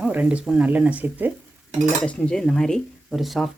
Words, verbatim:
ரெண்டு ஸ்பூன் நல்லெண்ணெய் சேர்த்து நல்லா பிசைஞ்சு இந்த மாதிரி ஒரு சாஃப்ட்